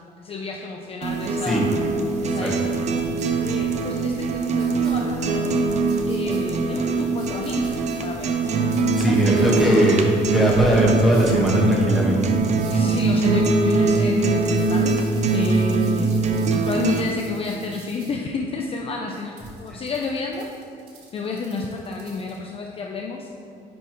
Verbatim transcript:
Es el viaje emocional de esa... Sí, exacto. Sí, mira, creo que te da para ver todas las semanas tranquilamente. Sí, o sea, yo no sé qué voy a hacer el siguiente fin de semana, sino, o sigue lloviendo, me voy a hacer una experta en anime, la próxima vez que hablemos.